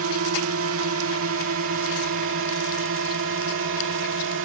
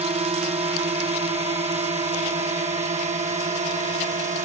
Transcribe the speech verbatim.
(no speech)